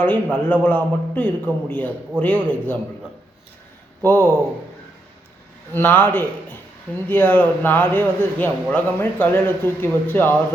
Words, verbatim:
நல்லவளாக மட்டும் இருக்க முடியாது. ஒரே ஒரு எக்ஸாம்பிள் தான். இப்போது நாடே இந்தியா நாடே வந்து ஏன் உலகமே தலையில் தூக்கி வச்சு ஆறு